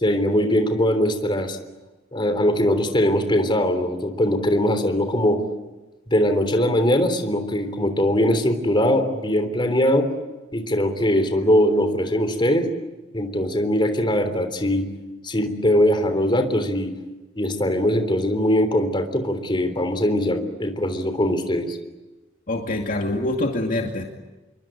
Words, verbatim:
se alinea muy bien como a nuestras, a, a lo que nosotros tenemos pensado. Nosotros pues no queremos hacerlo como de la noche a la mañana, sino que como todo bien estructurado, bien planeado, y creo que eso lo, lo ofrecen ustedes. Entonces mira que la verdad sí, sí te voy a dejar los datos y, y estaremos entonces muy en contacto porque vamos a iniciar el proceso con ustedes. Ok, Carlos, un gusto atenderte.